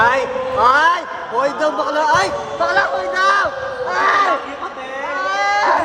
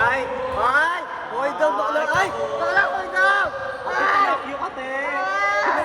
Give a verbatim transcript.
Ay! Ay! Oy daw bakla! Ay! Bakla ko daw! Ay!